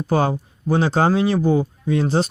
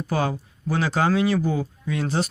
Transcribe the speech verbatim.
впав, бо на камені був, він заснув.